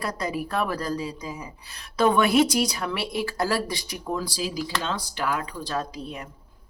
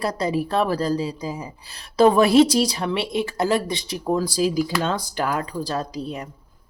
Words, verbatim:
का तरीका बदल देते हैं तो वही चीज़ हमें एक अलग दृष्टिकोण से दिखना स्टार्ट हो जाती है।